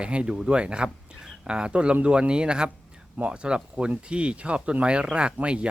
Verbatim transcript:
ให้ดูด้วยนะครับต้นลำดวนนี้นะครับเหมาะสำหรับคนที่ชอบต้นไม้รากไม่ย